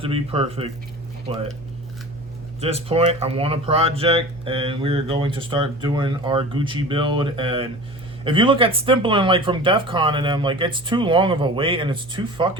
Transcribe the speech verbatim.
to be perfect, but at this point I'm on a project and we're going to start doing our Gucci build. And if you look at Stimplin, like from DEF CON and them, like it's too long of a wait and it's too fucking